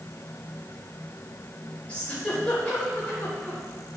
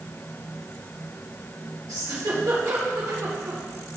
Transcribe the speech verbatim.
(no speech)